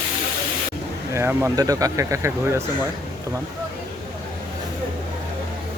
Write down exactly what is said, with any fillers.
এয়া মন্দিৰটোৰ কাষে কাষে ঘূৰি আছোঁ মই বৰ্তমান।